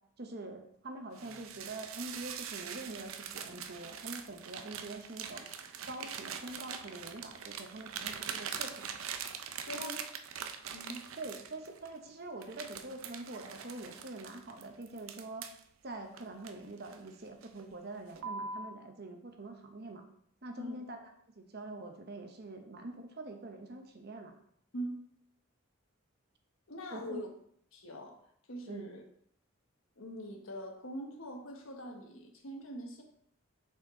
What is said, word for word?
就是他们好像就觉得 N B A 就是无论你要去学 N B A， 他们总觉得 N B A 是一种高级的、中高级的人打，所以他们才会去这个课程。因为对，但是但是其实我觉得给这个课程对我来说也是蛮好的，毕竟说在课堂上也遇到一些不同国家的人嘛，他们来自于不同的行业嘛，那中间大家一起交流，我觉得也是蛮不错的一个人生体验了。嗯，那我有问题哦，就是你的工作会受到你签证的限制？